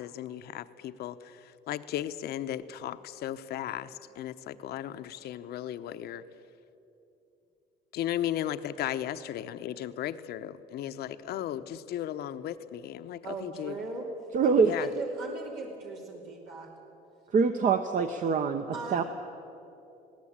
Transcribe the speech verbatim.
and you have people like Jason that talk so fast, and it's like, well, I don't understand really what you're, do you know what I mean? And like that guy yesterday on Agent Breakthrough, and he's like, oh, just do it along with me. I'm like, okay, oh, dude. Drew. Yeah. I'm going to give Drew some feedback. Drew talks like Sharon. A uh,